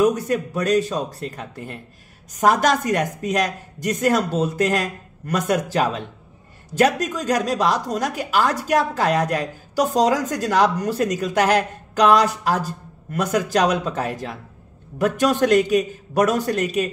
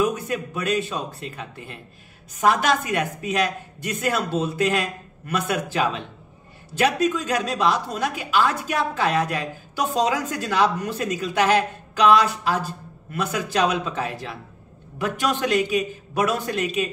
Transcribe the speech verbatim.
लोग इसे बड़े शौक से खाते हैं। सादा सी रेसिपी है जिसे हम बोलते हैं मसर चावल। जब भी कोई घर में बात हो ना कि आज क्या पकाया जाए तो फौरन से जनाब मुंह से निकलता है काश आज मसर चावल पकाए जान। बच्चों से लेके बड़ों से लेके